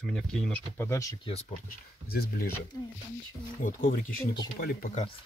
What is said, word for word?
Ты меня в Kia немножко подальше, Kia Sportage. Здесь ближе. Нет, вот, коврики еще не покупали пока.